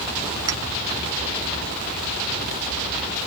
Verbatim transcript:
(no speech)